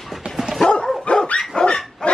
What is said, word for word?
(no speech)